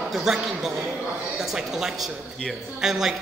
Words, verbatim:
the wrecking ball. That's like a lecture. Yeah. And like